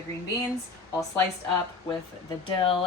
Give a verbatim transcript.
green beans all sliced up with the dill